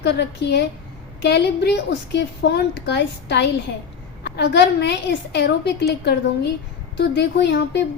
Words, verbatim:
कर रखी है। कैलिब्री उसके फॉन्ट का स्टाइल है। अगर मैं इस एरो पे क्लिक कर दूंगी तो देखो यहाँ पे